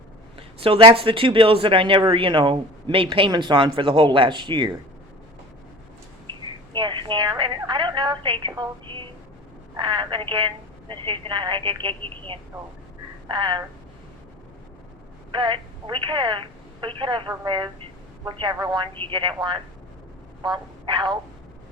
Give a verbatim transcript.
So that's the two bills that I never, you know, made payments on for the whole last year. Yes, ma'am. And I don't know if they told you, um, and again, Miss Susan, I, I did get you canceled. Um, but we could have we could have removed whichever ones you didn't want want help